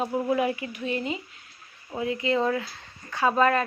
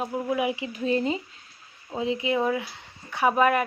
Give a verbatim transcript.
কাপড়গুলো আর কি ধুয়ে নিই। ওদিকে ওর খাবার আর